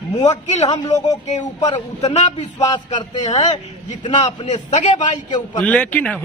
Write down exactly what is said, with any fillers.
मुवक्किल हम लोगों के ऊपर उतना विश्वास करते हैं जितना अपने सगे भाई के ऊपर। लेकिन